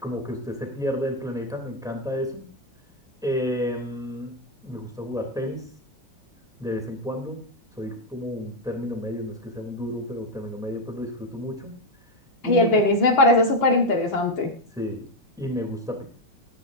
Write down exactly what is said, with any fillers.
como que usted se pierde del planeta, me encanta eso. Eh, me gusta jugar tenis de vez en cuando, soy como un término medio, no es que sea un duro, pero término medio pues lo disfruto mucho. Y el tenis me parece súper interesante. Sí, y me gusta